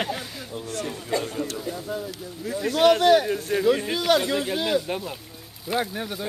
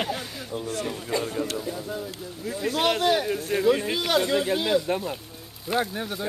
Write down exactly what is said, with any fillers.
Allah'ım bu kadar kadar. Gözlüğü var, gözlüğü. Gelmez ama. Bırak nerede?